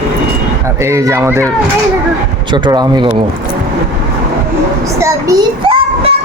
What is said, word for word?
আর এই যে আমাদের ছোট রামি বাবু।